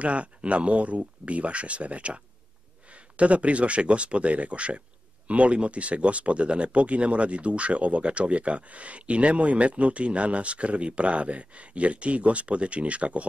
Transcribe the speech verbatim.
na moru bivaše sve veća. Tada prizvaše Gospoda i rekoše: molimo ti se, Gospode, da ne poginemo radi duše ovoga čovjeka i nemoj metnuti na nas krvi prave, jer ti, Gospode, činiš kako